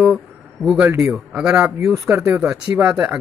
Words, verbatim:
Google do. अगर आप use करते हो तो अच्छी बात है।